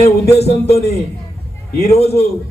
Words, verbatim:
ఉద్దేశంతో ఈరోజు